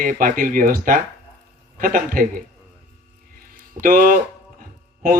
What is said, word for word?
પાટીલ વ્યવસ્થા ખતમ થઈ ગઈ. તો હું